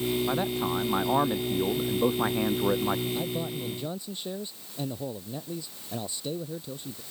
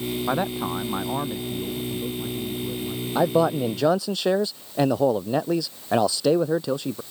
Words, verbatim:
By that time, my arm had healed, and both my hands were at my... I've bought in Johnson shares and the whole of Netley's, and I'll stay with her till she...